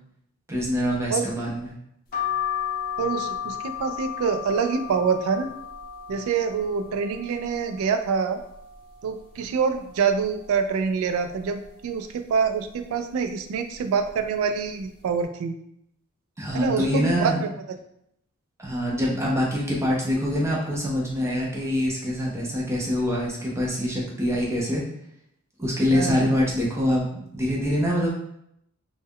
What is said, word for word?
Prisoner of और Azkaban में। और उस उसके पास एक अलग ही पावर था ना। जैसे वो ट्रेनिंग लेने गया था तो किसी और जादू का ट्रेनिंग ले रहा था, जबकि उसके पास उसके पास ना स्नेक से बात करने वाली पावर थी। है ना, हाँ तो ये उसको ना, भी बात कर पता चली। हाँ जब आप बाकी के पार्ट्स देखोगे ना आपको समझ में आएगा कि ये इसके साथ ऐसा कैसे हुआ, इसके पास ये शक्ति आई कैसे। उसके लिए सारे हाँ पार्ट्स देखो आप, धीरे धीरे ना मतलब